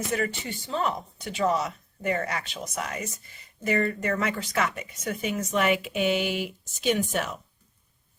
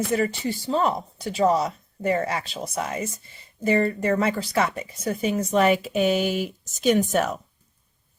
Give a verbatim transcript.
that are too small to draw their actual size. They're, they're microscopic. So things like a skin cell